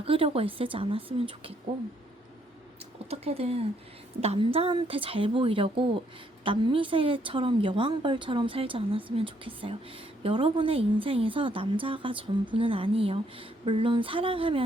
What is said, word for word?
막으려고 애쓰지 않았으면 좋겠고, 어떻게든 남자한테 잘 보이려고 남미세처럼 여왕벌처럼 살지 않았으면 좋겠어요. 여러분의 인생에서 남자가 전부는 아니에요. 물론 사랑하면